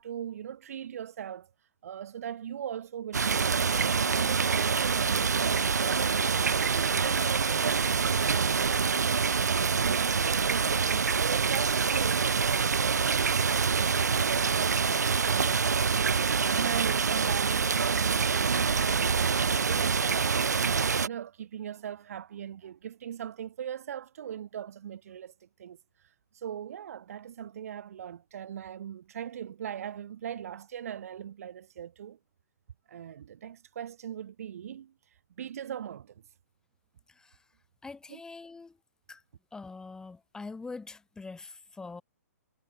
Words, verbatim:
to you know treat yourselves, uh, so that you also will be able to you know focus on yourself. So this is also very important that uh, you know basically our self-esteem uh, also depends on our self-confidence and how we manage and balance our emotions and happiness in itself. Uh, you know keeping yourself happy and give, gifting something for yourself too in terms of materialistic things. So yeah, that is something I have learned and I'm trying to imply. I've implied last year and I'll imply this year too. And the next question would be beaches or mountains? I think uh, I would prefer